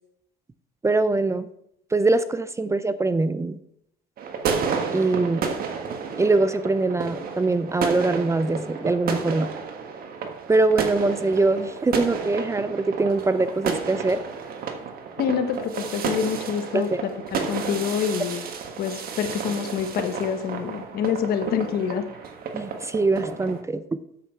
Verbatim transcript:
Pero bueno, pues de las cosas siempre se aprenden y, y luego se aprenden a, también a valorar más de, ese- de alguna forma. Pero bueno, Monse, yo te tengo que dejar porque tengo un par de cosas que hacer. Sí, no te preocupes, me dio mucho gusto Gracias. platicar contigo y pues ver que somos muy parecidos en, en eso de la tranquilidad. Sí, bastante.